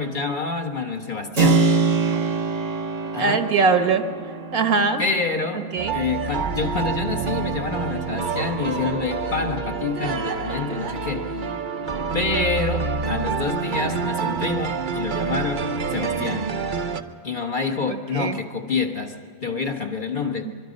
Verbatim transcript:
llamabas Manuel Sebastián. Al diablo. Ajá. Pero okay. eh, cuando, yo, cuando yo nací me llamaron Manuel Sebastián y me hicieron de pana, patica, entrenamiento, no sé qué. Pero a los dos días nació un primo y lo llamaron Sebastián. Y mamá dijo, no, que copietas, te voy a ir a cambiar el nombre.